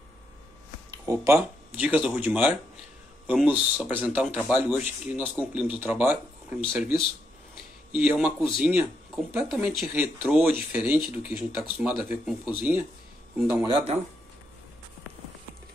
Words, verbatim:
Opa, dicas do Rudimar. Vamos apresentar um trabalho hoje que nós concluímos o trabalho, concluímos o serviço. E é uma cozinha completamente retrô, diferente do que a gente está acostumado a ver como cozinha. Vamos dar uma olhada nela?